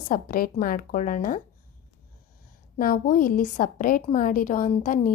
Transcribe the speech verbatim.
Separate ಮಾಡ್ಕೊಳ್ಳೋಣ. ನಾವು ಇಲ್ಲಿ ಸಪ್ರೇಟ್ ಮಾಡಿರೋ ಅಂಥ